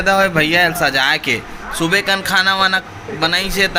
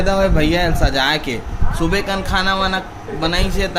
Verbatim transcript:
भैया सजा के सुबह कन खाना वाना बनाई से